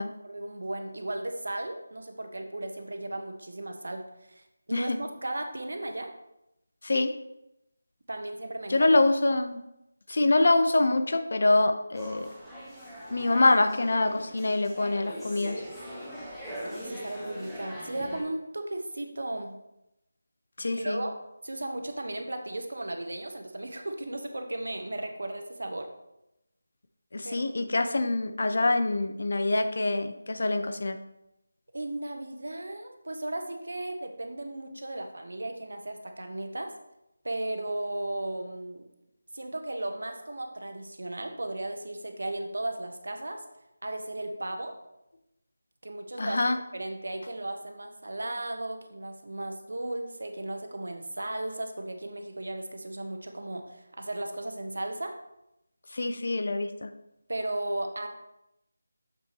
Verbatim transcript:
un buen, igual de sal, no sé por qué el puré siempre lleva muchísima sal. ¿Nuez moscada tienen allá? Sí. También siempre me Yo no lo uso, sí, no lo uso mucho, pero eh, mi mamá más que nada cocina y le pone a las comidas. Se le da como un toquecito. Sí, Y sí. luego se usa mucho también en platillos como navideños, entonces también como que no sé por qué me, me recuerda ese sabor. Pero Sí, ¿y qué hacen allá en, en Navidad? ¿Qué, qué suelen cocinar? en Navidad, pues ahora sí que depende mucho de la familia y quién hace hasta carnitas, pero mm, siento que lo más como tradicional podría decirse que hay en todas las casas ha de ser el pavo, que muchos lo hacen Ajá. diferente. Hay quien lo hace más salado, quien lo hace más dulce, quien lo hace como en salsas, porque aquí en México ya ves que se usa mucho como hacer las cosas en salsa, Sí, sí, lo he visto. pero